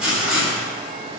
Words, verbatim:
(no speech)